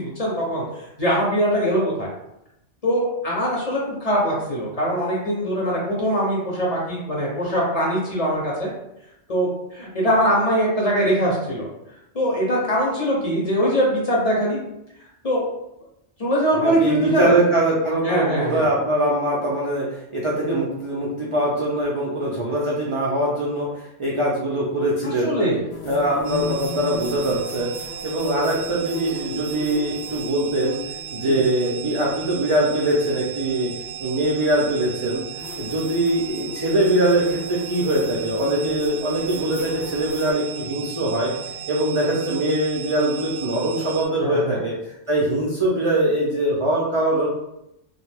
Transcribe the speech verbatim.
বুঝছেন তখন? যে আমার বিড়ালটা গেল কোথায়? তো আমার আসলে খুব খারাপ লাগছিল। কারণ অনেকদিন ধরে মানে প্রথম আমি পোষা পাখি মানে পোষা প্রাণী ছিল আমার কাছে। তো এটা আমার আম্মাই একটা জায়গায় রেখে আসছিল। তো এটার কারণ ছিল কি যে ওই যে বিচার দেখানি। তো চলে যাওয়ার পরে আপনি কি হইছে বিচারের জানেন? কা কারণে হ্যাঁ, হ্যাঁ, হ্যাঁ। বোধহয় আপনার আম্মা তার মানে এটা থেকে মুক্তি মুক্তি পাওয়ার জন্য এবং কোন ঝগড়াঝাটি না হওয়ার জন্য এই কাজগুলো করেছিলেন। আসলেই। আ আপনার কথার দ্বারা বোঝা যাচ্ছে এবং আরেকটা জিনিস যদি একটু বলতেন যে ই আপনি তো বিড়াল পেলেছেন, একটি মেয়ে বিড়াল পেলেছেন। যদি ছেলে বিড়ালের ক্ষেত্রে কি হয়ে থাকে? অনেকে অনেকে বলে থাকে ছেলে বিড়াল একটু হিংস্র হয় এবং দেখা যাচ্ছে মেয়ে বিড়ালগুলো একটু নরম স্বভাবের হয়ে থাকে। তাই হিংস্র বিড়াল এই যে হওয়ার কারণ